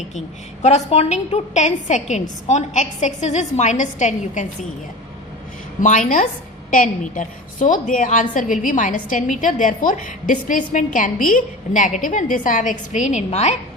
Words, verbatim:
corresponding to ten seconds on x-axis is minus ten. You can see here minus ten meter. So the answer will be minus ten meter. Therefore displacement can be negative, and this I have explained in my